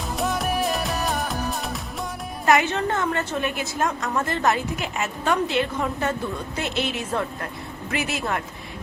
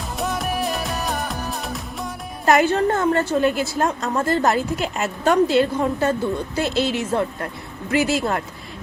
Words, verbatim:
তাই জন্য আমরা চলে গেছিলাম আমাদের বাড়ি থেকে একদম দেড় ঘন্টার দূরত্বে এই রিসর্টটা ব্রিদিং আর্ট।